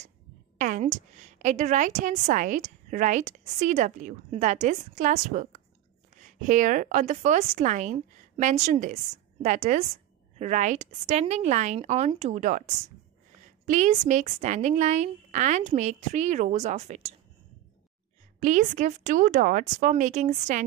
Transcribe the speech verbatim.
and at the right hand side write C W, that is classwork. Here on the first line mention this, that is write standing line on two dots. Please make standing line and make three rows of it. Please give two dots for making standing